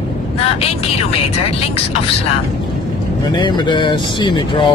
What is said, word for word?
Na één kilometer links afslaan. We nemen de Scenic Route.